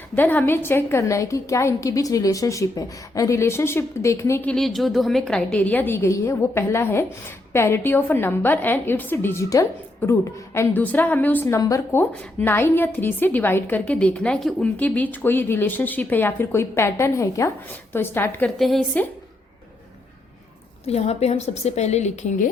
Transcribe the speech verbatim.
Then हमें check करना है कि क्या इनके बीच रिलेशनशिप है। रिलेशनशिप देखने के लिए जो दो हमें क्राइटेरिया दी गई है वो पहला है parity of a number and it's digital root, and दूसरा हमें उस नंबर को नाइन या थ्री से डिवाइड करके देखना है कि उनके बीच कोई रिलेशनशिप है या फिर कोई पैटर्न है क्या। तो स्टार्ट करते हैं इसे। तो यहाँ पे हम सबसे पहले लिखेंगे